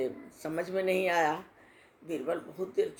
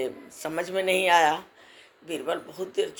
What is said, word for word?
समझ में नहीं आया। बीरबल बहुत देर